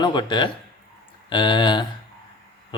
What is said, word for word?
කොට